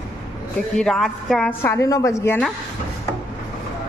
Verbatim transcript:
क्योंकि रात का साढ़े नौ बज गया ना।